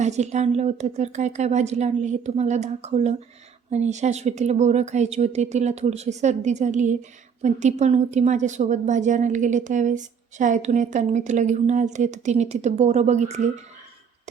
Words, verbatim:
भाजीला आणलं होतं. तर काय काय भाजीला आणलं हे तुम्हाला दाखवलं. आणि शाश्वतीला बोरं खायची होते, तिला थोडीशी सर्दी झाली आहे, पण ती पण होती माझ्यासोबत. भाजी आणायला गेले त्यावेळेस शाळेतून येताना मी तिला घेऊन आलते, तर तिने तिथं बोरं बघितली.